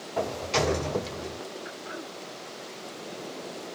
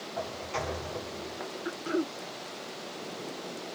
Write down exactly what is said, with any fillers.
(no speech)